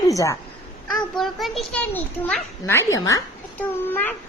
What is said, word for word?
পূজা? অ বৰকন দিছে নি তোমাৰ? নাই দিয়া মা। তোমাৰ